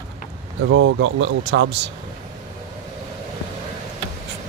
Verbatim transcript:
They've all got little tabs